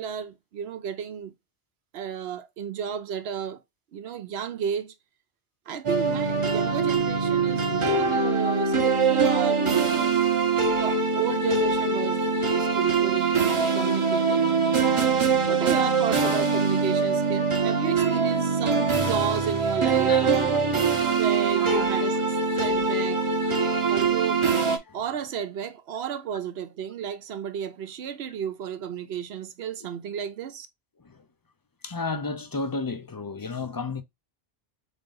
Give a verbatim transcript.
are you know getting uh, in jobs at a you know young age. I think my younger generation is more uh, skillful, or the old generation was skillful in communicating. What are your thoughts about communication skills? Have you experienced some flaws in your life where you had a setback, or you or a setback or a positive thing, like somebody appreciated you for your communication skills, something like this? Ah, that's totally true. You know, communication